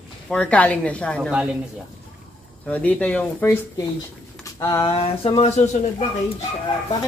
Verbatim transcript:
For culling na siya. For no? culling na siya. So, dito yung first cage. Uh, sa mga susunod na cage, uh, bakit